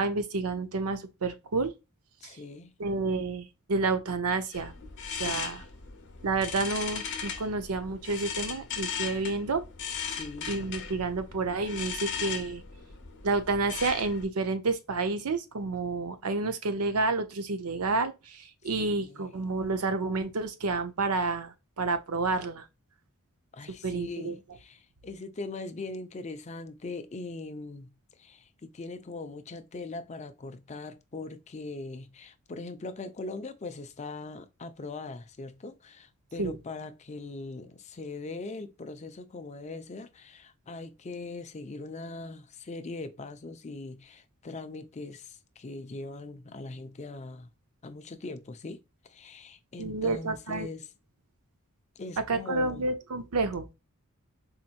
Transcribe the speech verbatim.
investigando un tema súper cool Sí. de, de la eutanasia. O sea, la verdad no, no conocía mucho ese tema y estuve viendo y Sí. investigando por ahí. Me dice que la eutanasia en diferentes países, como hay unos que es legal, otros ilegal, y Sí. como los argumentos que dan para, para aprobarla. Ay, Súper sí. interesante. Ese tema es bien interesante y, y tiene como mucha tela para cortar porque, por ejemplo, acá en Colombia pues está aprobada, ¿cierto? Pero Sí, para que el- se dé el proceso como debe ser, hay que seguir una serie de pasos y trámites que llevan a la gente a, a mucho tiempo, ¿sí? y eso acá, es- Entonces, es acá en como... Colombia es complejo.